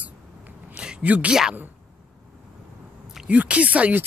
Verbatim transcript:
You give her, you kiss her, you